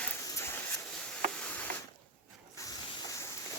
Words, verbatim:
(no speech)